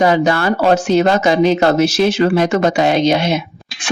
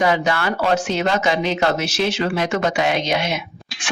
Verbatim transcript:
श्रद्धान और सेवा करने का विशेष महत्व बताया गया है।